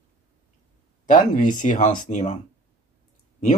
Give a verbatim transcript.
Den viser hans niemand.